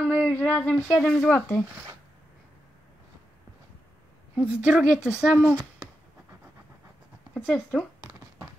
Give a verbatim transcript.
Mamy już razem siedem złotych. Więc drugie to samo. A co jest tu?